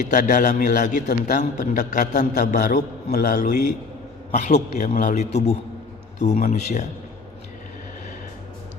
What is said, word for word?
Kita dalami lagi tentang pendekatan tabaruk melalui makhluk ya, melalui tubuh tubuh manusia.